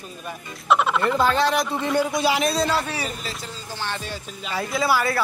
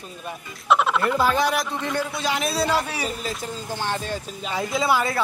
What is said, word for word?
सुन रहा है। भागा रहा है तू भी, मेरे को जाने देना फिर। चल चल उनको मारेगा, चल जा। के लिए मारेगा।